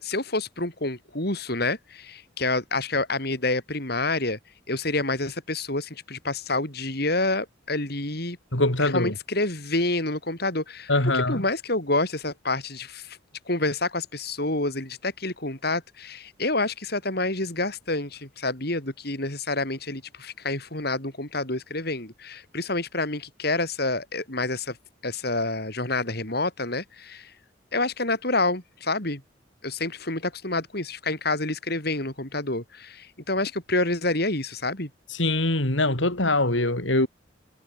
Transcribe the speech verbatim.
se eu fosse para um concurso, né? Que é, acho que é a minha ideia primária, eu seria mais essa pessoa, assim, tipo, de passar o dia ali No realmente computador. escrevendo no computador. Porque por Aham. mais que eu goste dessa parte de, f- de conversar com as pessoas, ele de ter aquele contato, eu acho que isso é até mais desgastante, sabia? Do que necessariamente ele, tipo, ficar enfurnado num computador escrevendo. Principalmente pra mim que quer essa, eh, mais essa, essa jornada remota, né? Eu acho que é natural, sabe? Eu sempre fui muito acostumado com isso, de ficar em casa ali escrevendo no computador. Então eu acho que eu priorizaria isso, sabe? Sim, não, total. Eu, eu